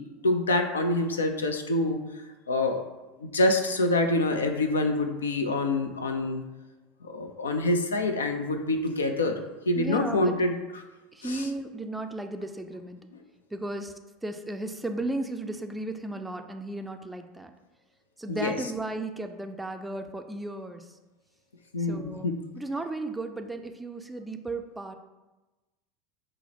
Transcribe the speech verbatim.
took that on himself just to uh, just so that you know everyone would be on on uh, on his side and would be together. He did not Yeah, but wanted. he did not like the disagreement because this, uh, his siblings used to disagree with him a lot, and he did not like that. So that is Yes. why he kept them daggered for years. So, which is not very good. But then, if you see the deeper part,